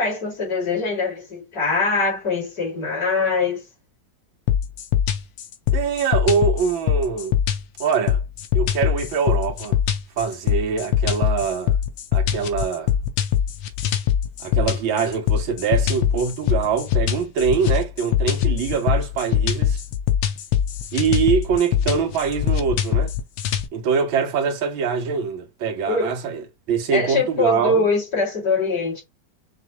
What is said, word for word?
quais você deseja ainda visitar, conhecer mais? Tenha um, um... Olha, eu quero ir para a Europa, fazer aquela, aquela, aquela viagem que você desce em Portugal, pega um trem, né? Que tem um trem que liga vários países e ir conectando um país no outro, né? Então eu quero fazer essa viagem ainda, pegar essa, descer é em Portugal. É tipo do Expresso do Oriente.